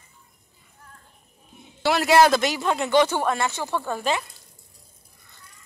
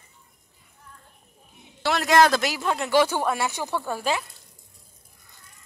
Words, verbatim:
You want to get out of the baby park and go to an actual park over there?